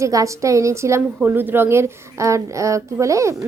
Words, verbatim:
যে গাছটা এনেছিলাম হলুদ রঙের কি বলে